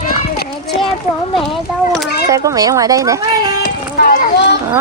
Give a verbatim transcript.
Xe của mẹ đâu ngoài? Xe của mẹ ở ngoài đây nè.